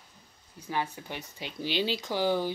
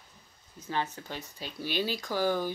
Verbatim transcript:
He's not supposed to take any clothes.